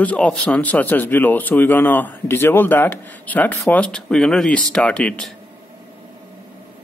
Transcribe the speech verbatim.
use options such as below. So we're gonna disable that. So at first we're gonna restart it.